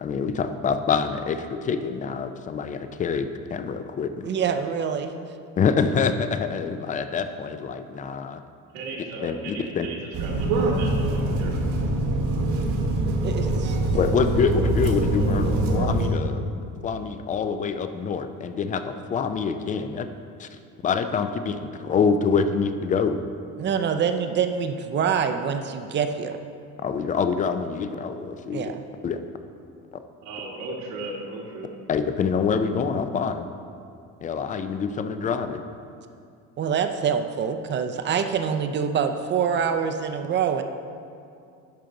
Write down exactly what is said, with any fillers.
I mean, we talk about buying an extra ticket now. Somebody got to carry the camera equipment. Yeah, really. At that point, it's like, nah. You can spend, you can spend. What, what's good? What's good would you do? Fly me to fly me all the way up north, and then have to fly me again. That, by that time, you'd be drove to where you need to go. No, no. Then, then we drive once you get here. Oh, we, oh, we drive when you get there. Oh, yeah. Do that. Road trip, road trip. Hey, depending on where we're going, I'm fine. Hell, I even do something to drive it. Well, that's helpful, because I can only do about four hours in a row